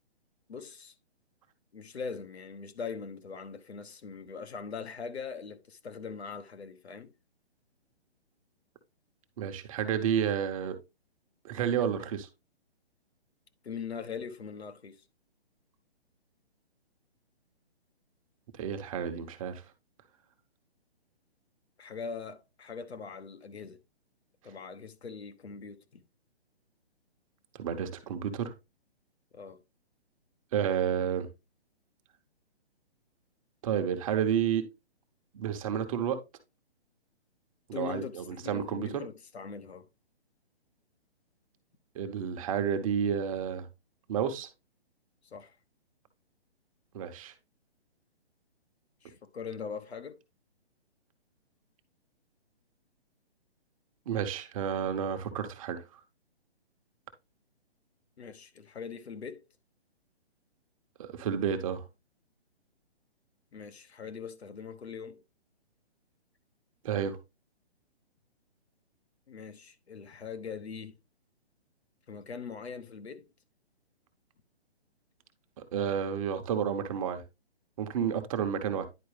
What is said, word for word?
بص، مش لازم يعني، مش دايما بتبقى عندك، في ناس ما بيبقاش عندها الحاجة اللي بتستخدم معاها الحاجة دي، فاهم؟ ماشي. الحاجة دي آه، غالية ولا رخيصة؟ في منها غالي وفي منها رخيص. ده ايه الحاجة دي؟ مش عارف. حاجة حاجة تبع الأجهزة، تبع أجهزة الكمبيوتر. طب أجهزة الكمبيوتر. اه. آه. طيب الحاجة دي بنستعملها طول الوقت طول لو ما انت عادي، لو بتستخدم بنستعمل الكمبيوتر كمبيوتر. بتستعملها. الحاجة دي آه، ماوس. صح. ماشي. مش فكر انت بقى في حاجة. ماشي آه، أنا فكرت في حاجة. ماشي، الحاجة دي في البيت. آه، في البيت اه. ماشي، الحاجة دي بستخدمها كل يوم. أيوه. ماشي، الحاجة دي في مكان معين في البيت. آه، يعتبر أه مكان معين، ممكن أكتر من مكان واحد.